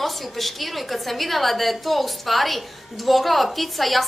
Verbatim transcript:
nosi u peškiru i kad sam videla da je to u stvari dvoglava ptica, ja